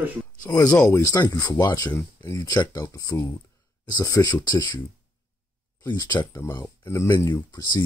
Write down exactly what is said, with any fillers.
So as always, thank you for watching, and you checked out the food. It's Official Tissue. Please check them out, and the menu proceeds.